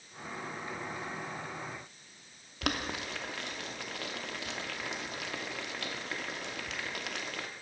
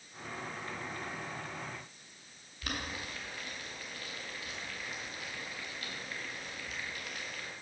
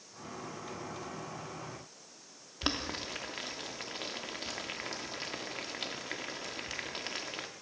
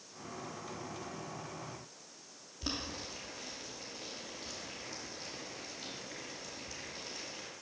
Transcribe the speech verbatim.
(no speech)